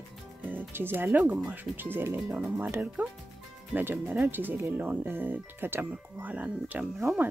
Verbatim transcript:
ቺዝ ያለው ግማሹን ቺዝ የሌለው ነው ማደርገው መጀመሪያ ቺዝ የሌለውን ከጨመርኩ በኋላ ነው ጨምረው